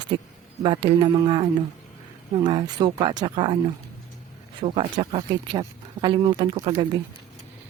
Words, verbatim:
plastic bottle na mga ano, mga suka at saka ano, suka at saka ketchup. Nakalimutan ko kagabi.